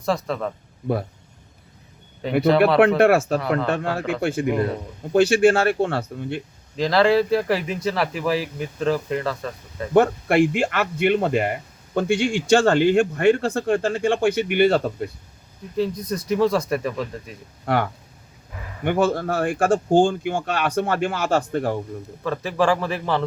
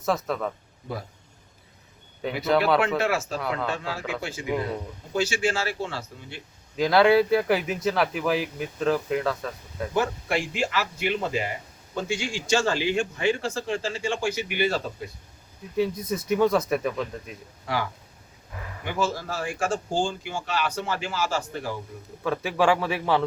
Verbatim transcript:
असतात बर फंटर असतात, फंटरना ते पैसे दिले जातात. पैसे देणारे कोण असतात? म्हणजे देणारे त्या कैदींचे नातेवाईक, मित्र, फ्रेंड असे असतात. बर कैदी आत जेलमध्ये आहे पण त्याची इच्छा झाली, हे बाहेर कसं कळताना त्याला पैसे दिले जातात कसे? ती त्यांची सिस्टीमच असते त्या पद्धतीची. हा एखादा फोन किंवा काय असं माध्यम आत असतं का उपलब्ध? प्रत्येक बराकमध्ये एक माणूस